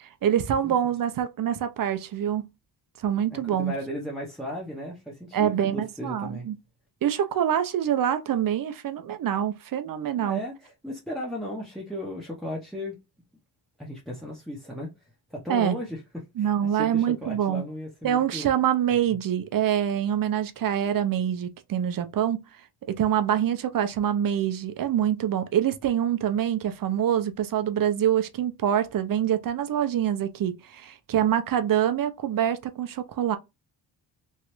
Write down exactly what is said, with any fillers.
Eles são bons nessa, nessa parte, viu? São A muito culinária bons. deles é mais suave, né? Faz É sentido, bem mais doceira suave. também. E o chocolate de lá também é fenomenal, Ah, fenomenal. é? Não esperava, não. Achei que o chocolate. A gente pensa na Suíça, né? Tá tão É, longe. não, lá Achei é que o muito chocolate lá bom. não ia ser Tem um que muito. chama Meiji, é, em homenagem que a era Meiji que tem no Japão. E tem uma barrinha de chocolate chama Meiji, é muito bom. Eles têm um também que é famoso, o pessoal do Brasil acho que importa, vende até nas lojinhas aqui, que é macadâmia coberta com chocolate.